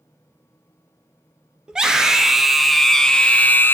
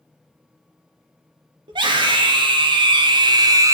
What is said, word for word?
(no speech)